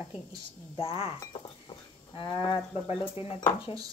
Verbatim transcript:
aking isda. At babalutin natin siya